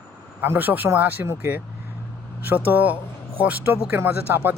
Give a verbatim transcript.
আমরা সবসময় হাসি মুখে শত কষ্ট বুকের মাঝে চাপা